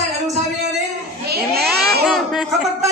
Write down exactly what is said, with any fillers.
Anong sabi natin? Amen! Oh, kapag